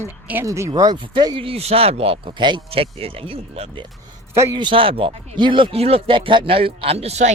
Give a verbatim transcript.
in the road for failure to use sidewalk, okay? Check this. You love this. Failure to use sidewalk. You look, you look that cut. No, I'm just saying.